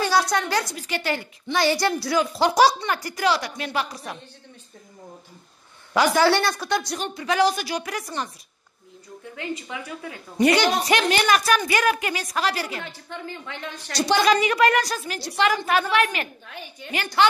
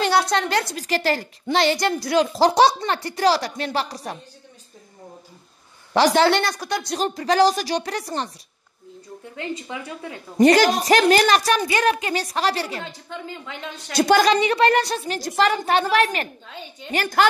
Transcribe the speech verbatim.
Ақшаны берші, біз кетелік. Мына ежем жүрер, қорқақ мына титіреп атады, мен бақырсам. Аз давлениеңіз көтеріп жығылып бір бәле болса жауап бересің қазір. Мен жауап бербейін, Жұпар жауап береді. Неге сен мен ақшаны беріп мен саға берген? Жұпармен байланысады. Жұпарға неге байланысасыз? Мен Жұпарын танымаймын мен. Мен